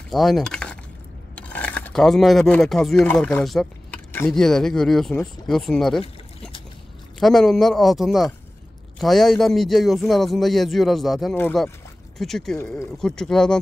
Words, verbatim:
Aynen. Kazmayla böyle kazıyoruz arkadaşlar. Midyeleri görüyorsunuz. Yosunları. Hemen onlar altında. Kaya ile midye yosun arasında geziyorlar zaten. Orada küçük kurtçuklardan